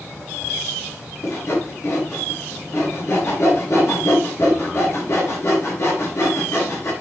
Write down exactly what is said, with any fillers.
(no speech)